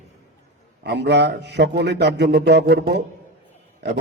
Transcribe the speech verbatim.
আমরা সকলেই তার জন্য দোয়া করব।